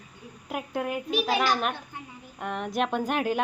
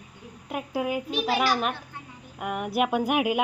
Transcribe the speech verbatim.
tractor यायचं होता रानात, जे आपण झाडे